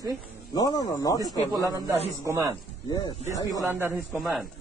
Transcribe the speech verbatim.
See? No, no, no, not These people are under his command. Yes. These I people know. under his command.